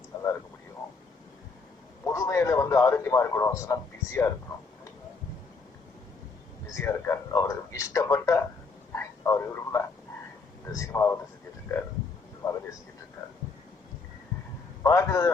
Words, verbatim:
நல்லா இருக்க முடியும். முதுமையில வந்து ஆரோக்கியமா இருக்கணும் சொன்னா பிஸியா இருக்கணும். பிஸியா இருக்காரு. அவருக்கு இஷ்டப்பட்ட அவர் விரும்பின இந்த சினிமா வந்து செஞ்சுட்டு இருக்காரு. சினிமா வேலையை செஞ்சுட்டு இருக்காரு. பார்க்கறது